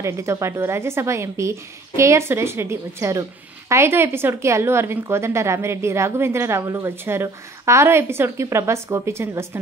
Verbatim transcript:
రెడ్డితో పాటు Rajya Sabha MP KR Suresh Reddy వచ్చారు. ఐదో ఎపిసోడ్కి అల్లు అరవింద్, కోదండ రామిరెడ్డి, రాఘవేంద్రరావులు వచ్చారు. ఆరో ఎపిసోడ్కి ప్రభాస్, గోపీచంద్ వస్తున్నారు.